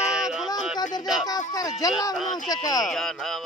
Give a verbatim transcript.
Bulan kadir de kaskar jalla bana çeka.